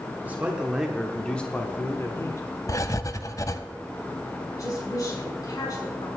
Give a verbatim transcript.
Despite the languor produced by food and heat. Just wish casual.